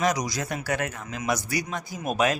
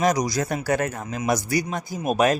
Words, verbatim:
રોજિયા તંકારા ગામે મસ્જિદમાંથી મોબાઈલ